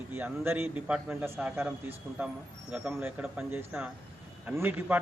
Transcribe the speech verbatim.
ఈ అందరి డిపార్ట్మెంట్ల సహకారం తీసుకుంటాము. గతంలో ఎక్కడ పనిచేసినా అన్ని డిపార్ట్మెంట్